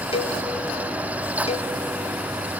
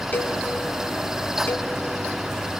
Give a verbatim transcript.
(no speech)